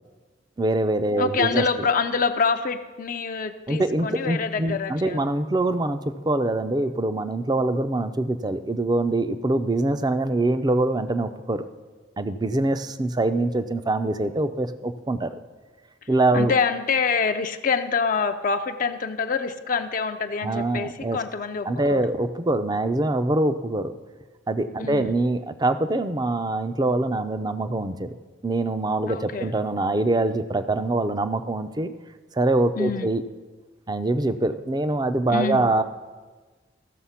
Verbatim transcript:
వేరే వేరే ఓకే. అందులో బిజినెస్‌లు. ప్ర అందులో ప్రాఫిట్‌ని అంటే ఇంత తీసుకొని ఇన్ వేరే ఇన్ దగ్గర అంటే మన చేయాలి. ఇంట్లో గూడా మనం చెప్పుకోవాలి గదండీ! ఇప్పుడు మన ఇంట్లో వాళ్ళకి గూడా మనం చూపిచ్చాలి. ఇదిగోండి ఇప్పుడు బిజినెస్ అనగానే ఏ ఇంట్లో గూడా వెంటనే ఒప్పుకోరు. అది బిజినెస్ సైడ్ నుంచి వచ్చిన ఫ్యామిలీస్ అయితే ఒప్పేస్ ఒప్పుకుంటారు. ఇలా అంతే అంటే రిస్క్ ఎంత ప్రాఫిట్ ఎంతుంటదో రిస్క్ అంతే ఉంటది ఆ! అని చెప్పేసి యెస్. కొంతమంది అంటే ఒప్పుకోరు. ఒప్పుకోరు. మాక్సిమం ఎవ్వరు ఒప్పుకోరు. అది అంటే హ్మ్. నీ కాకపోతే మా ఇంట్లో వాళ్ళు నా మీద నమ్మకం ఉంచారు. నేను మామూలుగా ఓకే. చెప్తుంటాను. నా ఐడియాలజీ ప్రకారంగా వాళ్ళు నమ్మకం ఉంచి, సరే ఓకే హ్మ్. చెయ్యి అని జెప్పి చెప్పారు. నేను అది బాగా హ్మ్.